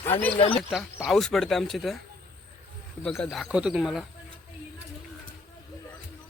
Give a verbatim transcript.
आणि आता पाऊस पडतो आमच्या इथं बघा, दाखवतो तुम्हाला.